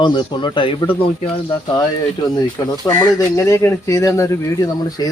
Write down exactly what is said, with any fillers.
നിൽപ്പുള്ളൂ കേട്ടോ. എവിടെ നോക്കിയാലും എന്താ കായായിട്ട് വന്നിരിക്കണം. അപ്പോൾ നമ്മൾ ഇത് എങ്ങനെയൊക്കെയാണ് ചെയ്തതെന്നൊരു വീഡിയോ നമ്മൾ ചെയ്ത്